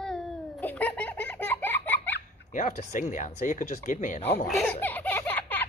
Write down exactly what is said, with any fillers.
You don't have to sing the answer, you could just give me a normal answer.